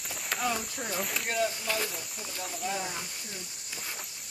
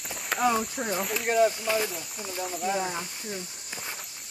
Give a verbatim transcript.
Oh, true. But you gotta have somebody to send it down the ladder. Yeah, true.